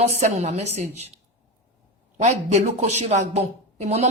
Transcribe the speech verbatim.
Don't send una message. Why beluko shiva gbon?